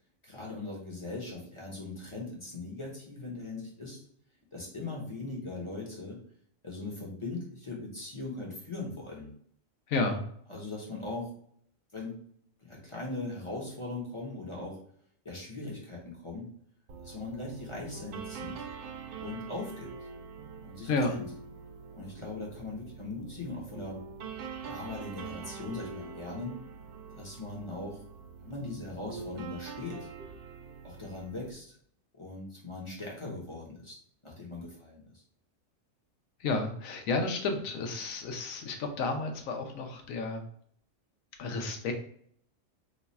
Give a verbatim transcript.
Gerade in unserer Gesellschaft eher so 'n Trend ins Negative in der Hinsicht ist, dass immer weniger Leute, ja, so 'ne verbindliche Beziehung halt führen wollen. Ja. Also, dass man auch, wenn, ja, kleine Herausforderungen kommen oder auch, ja, Schwierigkeiten kommen, dass man gleich die Reißleine zieht und aufgibt und sich Ja. trennt. Und ich glaube, da kann man wirklich ermutigen und auch von der damaligen Generation, sage ich mal, lernen, dass man auch, wenn man diese Herausforderung übersteht, auch daran wächst und man stärker geworden ist, nachdem man gefallen ist. Ja. Ja, das stimmt. Es es ich glaube, damals war auch noch der Respekt